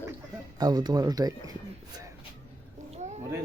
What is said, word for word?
আবু তোমার ওটাই